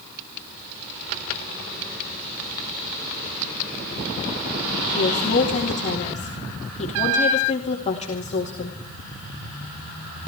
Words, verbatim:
To your small tender tomatoes, heat one tablespoonful of butter in a saucepan.